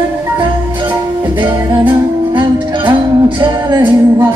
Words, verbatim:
And then I know I'm, I'm telling you why.